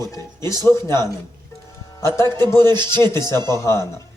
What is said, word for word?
бути і слухняним. А так ти будеш вчитися погано.